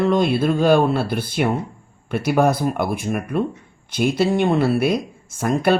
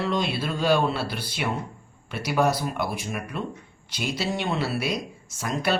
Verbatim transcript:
లో ఎదురుగా ఉన్న దృశ్యం ప్రతిభాసం అగుచున్నట్లు చైతన్యమునందే సంకల్ప